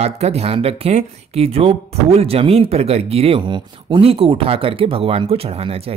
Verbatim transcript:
बात का ध्यान रखें कि जो फूल जमीन पर अगर गिरे हों उन्हीं को उठा करके भगवान को चढ़ाना चाहिए।